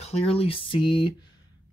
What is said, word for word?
clearly see